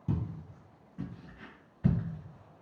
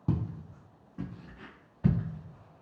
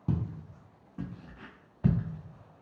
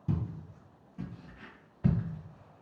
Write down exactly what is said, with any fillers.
(no speech)